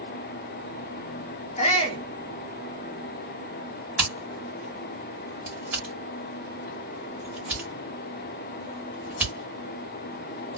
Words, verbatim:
Hey!